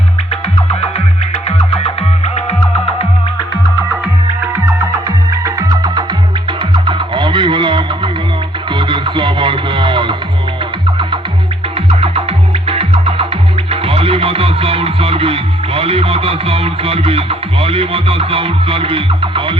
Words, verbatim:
আমি হলাম তোদের সবার বস। কালী মাতা সাউন্ড সার্ভিস, কালী মাতা সাউন্ড সার্ভিস, কালী মাতা সাউন্ড সার্ভিস।